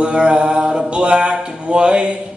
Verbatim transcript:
They're out of black and white.